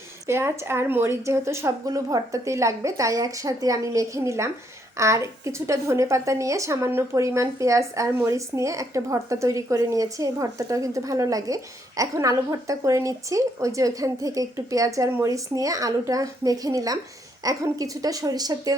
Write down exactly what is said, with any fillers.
পেঁয়াজ আর মরিচ যেহেতু সবগুলো ভর্তাতেই লাগবে তাই একসাথে আমি মেখে নিলাম। আর কিছুটা ধনেপাতা নিয়ে সামান্য পরিমাণ পেঁয়াজ আর মরিচ নিয়ে একটা ভর্তা তৈরি করে নিয়েছি। এই ভর্তাটাও কিন্তু ভালো লাগে। এখন আলু ভর্তা করে নিচ্ছি। ওই যে ওইখান থেকে একটু পেঁয়াজ আর মরিচ নিয়ে আলুটা মেখে নিলাম। এখন কিছুটা সরিষার তেল